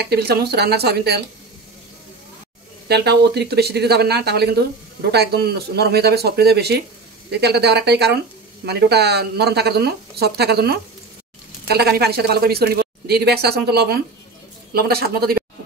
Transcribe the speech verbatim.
এক টেবিল চামচ রান্নার সয়াবিন তেল। তেলটাও অতিরিক্ত বেশি দিতে যাবেন না, তাহলে কিন্তু ডোটা একদম নরম হয়ে যাবে, সফট হয়ে যাবে বেশি। এই তেলটা দেওয়ার একটাই কারণ, মানে ডোটা নরম থাকার জন্য, সফট থাকার জন্য। তেলটাকে আমি পানির সাথে ভালো করে মিক্স করে নিব। দিয়ে দিবে এক চা চামচ লবণ। লবণটা স্বাদ মতো দিবে।